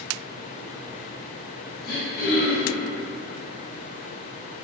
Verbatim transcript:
(no speech)